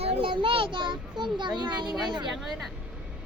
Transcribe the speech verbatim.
แล้วแม่จะขึ้นยังไงเสียงเลยน่ะ